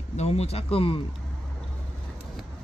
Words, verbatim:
너무 조금